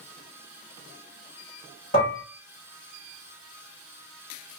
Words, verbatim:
(no speech)